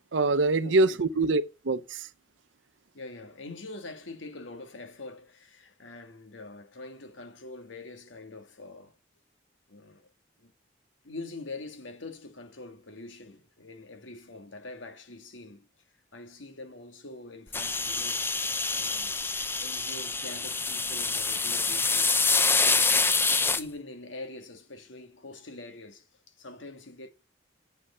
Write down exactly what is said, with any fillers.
Uh, the N G Os who do the works. Yeah, yeah. N G Os actually take a lot of effort and uh, trying to control various kind of uh, uh, using various methods to control pollution in every form that I've actually seen. I see them also, in fact, you know, uh, N G Os gather people on a regular basis, uh, even in areas, especially coastal areas. Sometimes you get